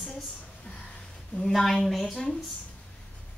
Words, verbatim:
nine maidens,